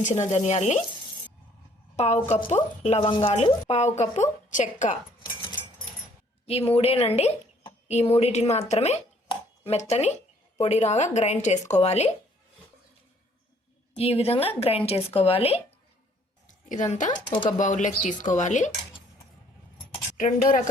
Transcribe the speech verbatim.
వేయించిన ధనియాల్ని, పావు కప్పు లవంగాలు, పావు కప్పు చెక్క, ఈ మూడేనండి. ఈ మూడిటిని మాత్రమే మెత్తని పొడిలాగా గ్రైండ్ చేసుకోవాలి. ఈ విధంగా గ్రైండ్ చేసుకోవాలి. ఇదంతా ఒక బౌల్లోకి తీసుకోవాలి. రెండో రకం